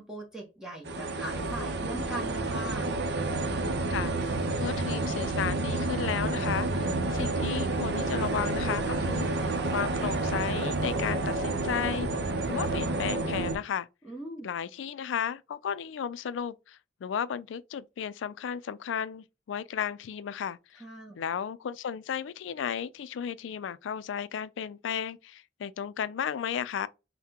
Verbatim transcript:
โปรเจกต์ใหญ่แบบหลายฝ่ายร่วมกันค่ะค่ะเมื่อทีมสื่อสารดีขึ้นแล้วนะคะสิ่งที่ควรที่จะระวังนะคะก็คือความโปร่งใสในการตัดสินใจหรือว่าเปลี่ยนแปลงแผนนะคะอืมหลายที่นะคะเขาก็นิยมสรุปหรือว่าบันทึกจุดเปลี่ยนสำคัญสำคัญไว้กลางทีมอะค่ะค่ะแล้วคนสนใจวิธีไหนที่ช่วยให้ทีมอะเข้าใจการเปลี่ยนแปลงในตรงกันบ้างไหมอะคะ